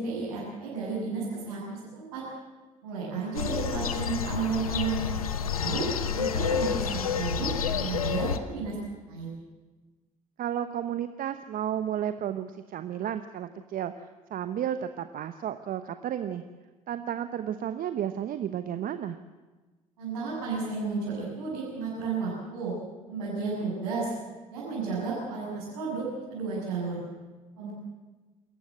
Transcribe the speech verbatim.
D I Y A T P dari Dinas Kesehatan setempat. Mulai aja dari pelatihan keamanan. Lalu, rutin komunikasi dengan dinas terkait. Kalau komunitas mau mulai produksi camilan skala kecil sambil tetap masuk ke catering nih, tantangan terbesarnya biasanya di bagian mana? Tantangan paling sering muncul itu di pengaturan waktu, pembagian tugas, dan menjaga kualitas produk di kedua jalur.